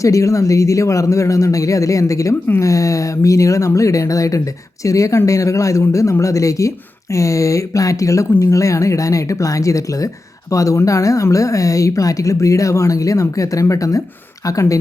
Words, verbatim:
ചെടികൾ നല്ല രീതിയിൽ വളർന്നു വരണമെന്നുണ്ടെങ്കിൽ അതിൽ എന്തെങ്കിലും മീനുകൾ നമ്മൾ ഇടേണ്ടതായിട്ടുണ്ട്. ചെറിയ കണ്ടെയ്നറുകളായതുകൊണ്ട് നമ്മൾ അതിലേക്ക് പ്ലാറ്റികളുടെ കുഞ്ഞുങ്ങളെയാണ് ഇടാനായിട്ട് പ്ലാൻ ചെയ്തിട്ടുള്ളത്. അപ്പോൾ അതുകൊണ്ടാണ് നമ്മൾ ഈ പ്ലാറ്റികൾ ബ്രീഡ് ആവുകയാണെങ്കിൽ നമുക്ക് എത്രയും പെട്ടെന്ന് ആ കണ്ടെയ്നർ